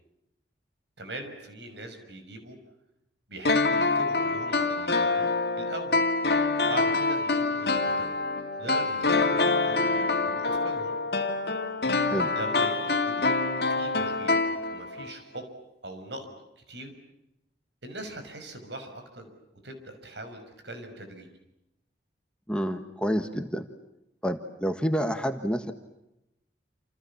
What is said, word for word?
كمان في ناس بيجيبوا بيحبّوا يكتبوا رأيهم عن اللي جابوه الأول، وبعد كده يقولوا إيه اللي كتبوه، ده بيخلّيهم إن هم يرتّبوا أفكارهم. حلو. لمّا يكون في تشجيع وما فيش حُكم أو نقد كتير، الناس هتحس براحة أكتر وتبدأ تحاول تتكلّم تدريجي. إمم، كويس جدًا. طيب لو في بقى حد مثلًا